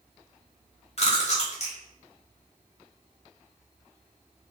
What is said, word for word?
(no speech)